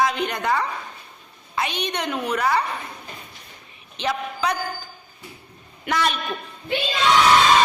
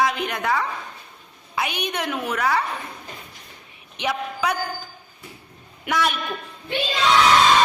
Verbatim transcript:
ಸಾವಿರದ ಐದು ನೂರ ಎಪ್ಪತ್ನಾಲ್ಕು.